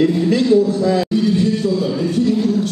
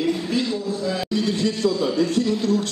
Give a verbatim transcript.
Эдгээр уурхай идэрхэд л одоо дэлхийн өндөр